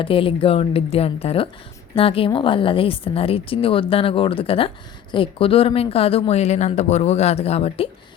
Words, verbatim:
తేలిగ్గా ఉండిద్ది అంటారు. నాకేమో వాళ్ళు అదే ఇస్తున్నారు. ఇచ్చింది వద్దనకూడదు కదా, సో ఎక్కువ దూరం ఏం కాదు, మొయ్యలేనంత బరువు కాదు కాబట్టి